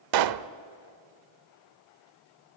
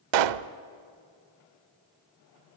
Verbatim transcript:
(no speech)